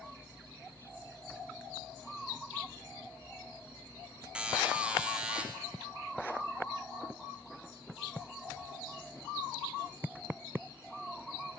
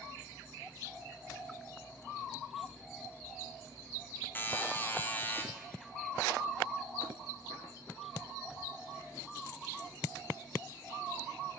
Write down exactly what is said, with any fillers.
(no speech)